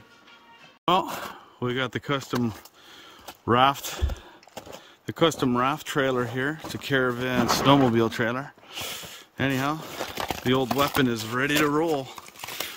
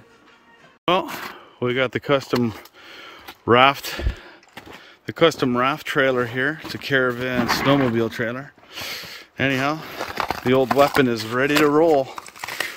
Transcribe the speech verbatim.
Well, we got the custom raft, the custom raft trailer here. It's a caravan snowmobile trailer. Anyhow, the old weapon is ready to roll.